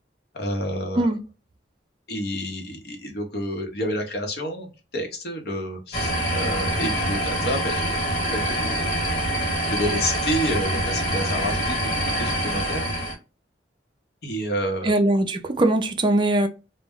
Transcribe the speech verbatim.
Heu Mmh. et et donc heu, il y avait la création du texte, le heu et puis au-delà de ça, beh, le fait de de les réciter, heu, donc là, ça ça rajoutait une difficulté supplémentaire et Et heu alors du coup, comment tu t'en es, heu